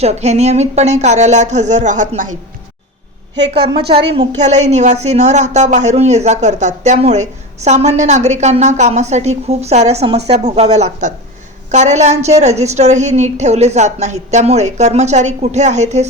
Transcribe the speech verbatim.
हे नियमितपणे कार्यालयात हजर राहत नाहीत. हे कर्मचारी मुख्यालयी निवासी न राहता बाहेरून ये जा करतात. त्यामुळे सामान्य नागरिकांना कामासाठी खूप साऱ्या समस्या भोगाव्या लागतात. कार्यालयांचे रजिस्टरही नीट ठेवले जात नाहीत. त्यामुळे कर्मचारी कुठे आहेत हे